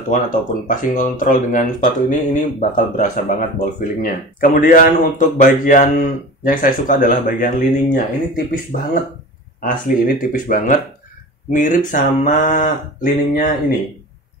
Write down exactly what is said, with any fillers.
tuan ataupun passing control dengan sepatu ini ini bakal berasa banget ball feelingnya. Kemudian untuk bagian yang saya suka adalah bagian liningnya. Ini tipis banget, asli ini tipis banget, mirip sama liningnya ini